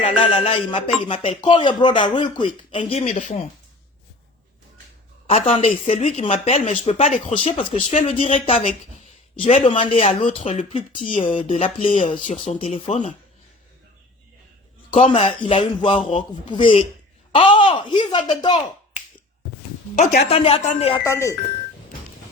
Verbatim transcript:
La la la la, il m'appelle, il m'appelle. Call your brother real quick and give me the phone. Attendez, c'est lui qui m'appelle, mais je peux pas décrocher parce que je fais le direct avec. Je vais demander à l'autre, le plus petit, euh, de l'appeler euh, sur son téléphone. Comme euh, il a une voix rock, vous pouvez... Oh, he's at the door. Ok, attendez, attendez, attendez.